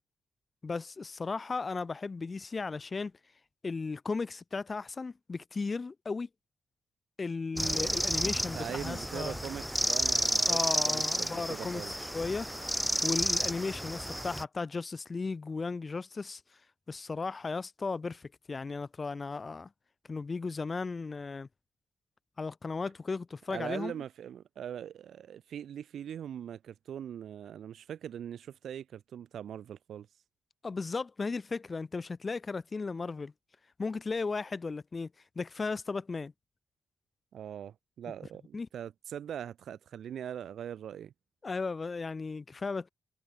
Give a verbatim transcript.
بس الصراحة انا بحب دي سي علشان الكوميكس بتاعتها احسن بكتير قوي. ال... الانيميشن لعيب بتاعها بتقرا يسطا. كوميكس بقى؟ انا قشطه اه قشطه بقرا كوميكس خالص. شوية. والانيميشن يا اسطى بتاعها بتاع جاستس ليج ويانج جاستس الصراحة يا اسطى بيرفكت. يعني انا ترى انا كانوا بيجوا زمان آه، على القنوات وكده كنت بتفرج على الاقل عليهم. ما في آه، في ليه في ليهم كرتون. آه، انا مش فاكر اني شفت اي كرتون بتاع مارفل خالص. اه بالظبط، ما هي دي الفكرة، انت مش هتلاقي كراتين لمارفل. ممكن تلاقي واحد ولا اتنين، ده كفاية يا اسطى باتمان. اه لا، فاهمني؟ انت تصدق هتخ... هتخليني اغير رأيي. ايوه ب- يعني كفاية باتمان.